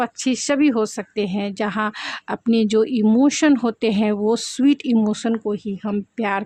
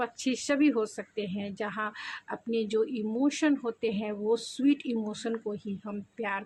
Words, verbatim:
पक्षी सभी हो सकते हैं जहाँ अपने जो इमोशन होते हैं वो स्वीट इमोशन को ही हम प्यार